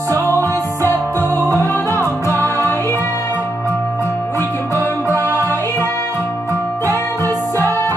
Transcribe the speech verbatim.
So we set the world on fire. We can burn brighter than the sun.